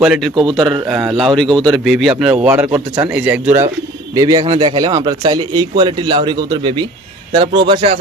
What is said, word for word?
কোয়ালিটির কবুতর, লাহোরি কবুতরের বেবি আপনারা অর্ডার করতে চান, এই যে এক জোড়া বেবি এখানে দেখালাম, আপনারা চাইলে এই কোয়ালিটির লাহোরি কবুতর বেবি যারা প্রবাসে